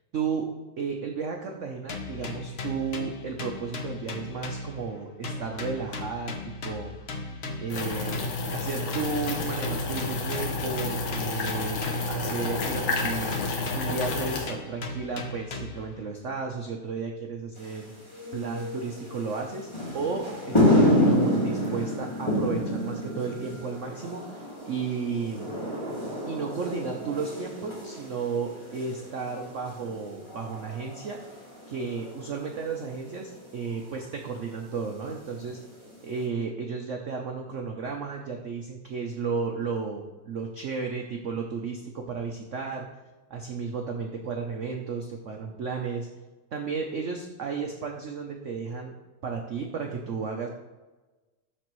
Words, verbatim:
Tú, eh, el viaje a Cartagena, digamos tú, el propósito del viaje es más como estar relajada, tipo, eh, hacer tú manejar tu tiempo, eh, hacer que si un día quieres estar tranquila, pues simplemente lo estás, o si otro día quieres hacer plan turístico, lo haces, o estás, digamos, dispuesta a aprovechar más que todo el tiempo al máximo y y no coordinar tú los tiempos, sino estar bajo, bajo una agencia que usualmente las agencias eh, pues te coordinan todo, ¿no? Entonces eh, ellos ya te arman un cronograma, ya te dicen qué es lo, lo, lo chévere, tipo lo turístico para visitar, asimismo también te cuadran eventos, te cuadran planes, también ellos hay espacios donde te dejan para ti, para que tú hagas